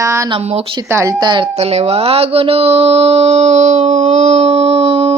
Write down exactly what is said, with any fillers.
ನಮ್ಮ ಮೋಕ್ಷಿತ ಅಳ್ತಾ ಇರ್ತಾಳೆ ಯಾವಾಗೂನು.